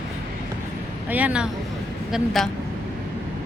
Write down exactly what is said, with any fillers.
Ayan oh, ganda.